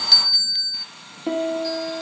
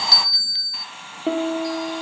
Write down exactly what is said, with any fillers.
(no speech)